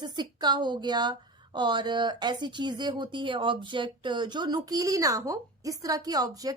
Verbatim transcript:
सिक्का हो गया और ऐसी चीजें होती है ऑब्जेक्ट जो नुकीली ना हो, इस तरह की ऑब्जेक्ट